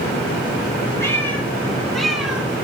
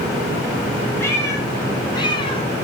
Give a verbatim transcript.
(no speech)